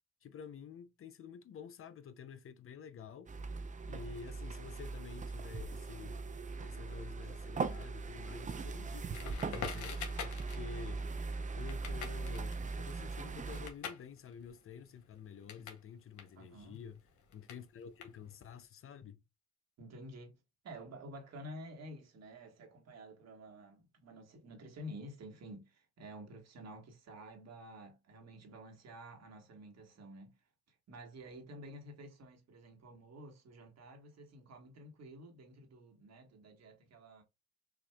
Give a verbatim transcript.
que pra mim tem sido muito bom, sabe? Eu tô tendo um efeito bem legal. E assim, se você também tiver esse, esse mecanismo mais acelerado e tudo mais, porque eu tô sentindo que eu tô evoluindo bem, sabe? Meus treinos têm ficado melhores, eu tenho tido mais Aham. energia, não tenho ficado aquele cansaço, sabe? Entendi. É, o, ba- o bacana é, é isso, né? É ser acompanhado por uma, uma nuci- nutricionista, enfim, é um profissional que saiba realmente balancear a nossa alimentação, né? Mas e aí também as refeições, por exemplo, almoço, jantar, você assim come tranquilo dentro do, né, do- da dieta que ela